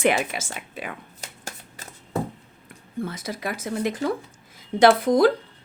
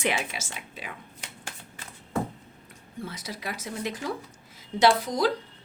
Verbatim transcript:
Share कर सकते हो। मास्टर कार्ड से मैं देख लूँ, द फूल